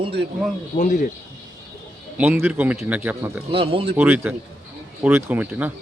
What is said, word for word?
মন্দিরের মন্দির কমিটি নাকি আপনাদের? না, মন্দির পুরোহিত পুরোহিত কমিটি না।